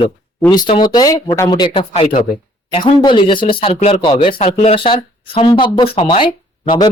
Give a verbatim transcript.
উনিশতমতে মোটামুটি একটা ফাইট হবে। এখন বলি যে আসলে সার্কুলার কবে, সার্কুলার আসার সম্ভাব্য সময় নভেম্বর